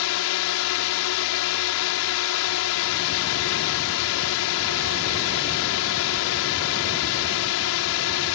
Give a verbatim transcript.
(no speech)